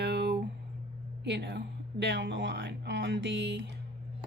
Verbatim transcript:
go, you know, down the line on the